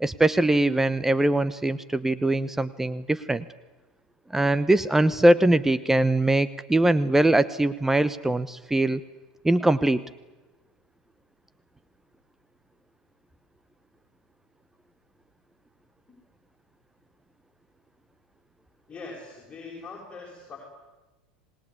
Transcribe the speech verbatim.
especially when everyone seems to be doing something different. And this uncertainty can make even well achieved milestones feel incomplete.